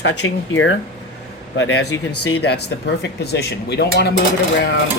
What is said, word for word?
touching here. But as you can see, that's the perfect position. We don't want to move it around.